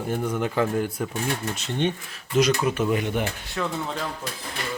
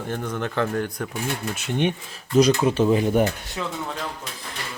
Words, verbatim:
Я не знаю, на камері це помітно чи ні. Дуже круто виглядає. Ще один варіант ось